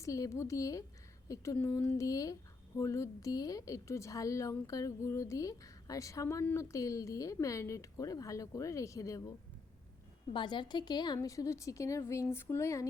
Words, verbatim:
লেবু দিয়ে একটু নুন দিয়ে হলুদ দিয়ে একটু ঝাল লঙ্কার গুঁড়ো দিয়ে আর সামান্য তেল দিয়ে ম্যারিনেট করে ভালো করে রেখে দেব। বাজার থেকে আমি শুধু চিকেনের উইংসগুলোই আনি,